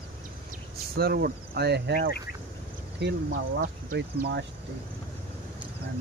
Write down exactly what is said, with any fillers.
served, I have till my last breath, my stay.